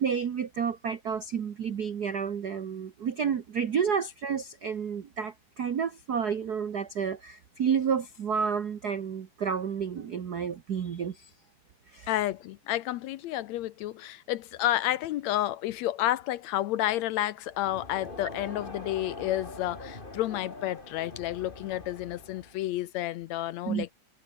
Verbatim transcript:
playing with a pet or simply being around them, we can reduce our stress, and that kind of uh, you know that's a feeling of warmth and grounding in my opinion. I agree. I completely agree with you. It's uh, I think uh, if you ask like how would I relax uh, at the end of the day is uh, through my pet, right? Like looking at his innocent face and uh, know like